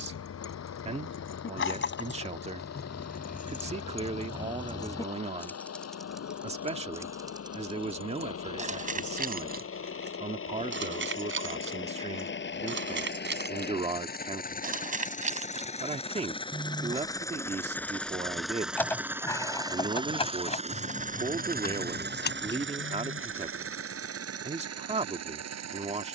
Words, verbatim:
and, while yet in shelter, could see clearly all that was going on, especially as there was no effort at concealment on the part of those who were crossing the stream Butte in Girard County. But I think he left to the east before I did. The northern forces hold the railways leading out of Kentucky, and he's probably in Washington.